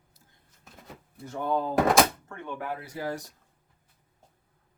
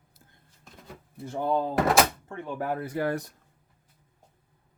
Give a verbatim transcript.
These are all pretty low batteries, guys.